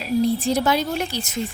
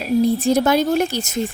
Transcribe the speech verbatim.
নিজের বাড়ি বলে কিছুই